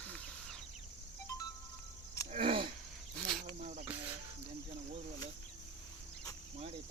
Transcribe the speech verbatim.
ಮಾಡಿ